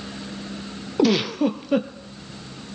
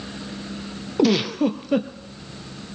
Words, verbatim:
(no speech)